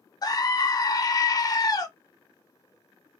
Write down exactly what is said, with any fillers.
(no speech)